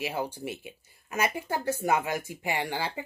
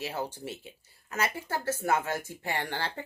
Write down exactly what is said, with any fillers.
how to make it. And I picked up this novelty pen, and I picked